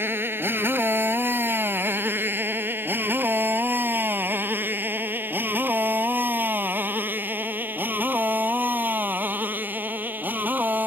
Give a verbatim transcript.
(no speech)